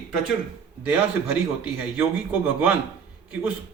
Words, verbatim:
प्रचुर दया से भरी होती है। योगी को भगवान की उस